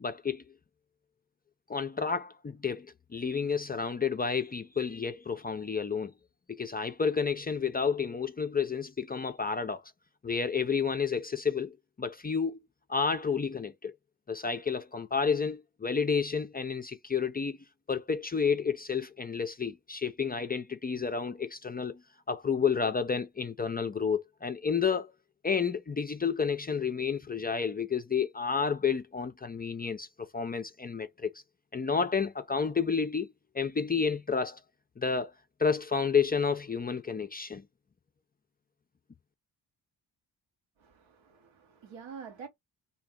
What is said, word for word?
but it contract depth, leaving us surrounded by people yet profoundly alone. Because hyperconnection without emotional presence become a paradox, where everyone is accessible but few are truly connected. The cycle of comparison, validation, and insecurity perpetuate itself endlessly, shaping identities around external approval rather than internal growth. And in the end, digital connection remain fragile because they are built on convenience, performance, and metrics, and not an accountability, empathy, and trust, the trust foundation of human connection. Yeah, that